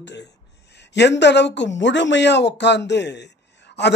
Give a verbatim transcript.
எந்த அளவுக்கு முழுமையா உட்கார்ந்து